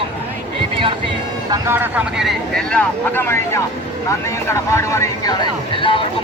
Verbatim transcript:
ഈ B R C സംഘാടക സമിതിയുടെ എല്ലാ അകമഴിഞ്ഞ നന്ദിയും കടപ്പാടും അറിയിക്കുകയാണ്. എല്ലാവർക്കും